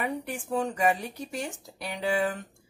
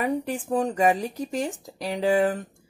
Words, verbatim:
one teaspoon garlic paste and uh,